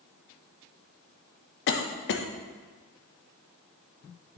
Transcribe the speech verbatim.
(no speech)